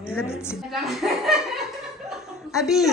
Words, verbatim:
لبنتي أبي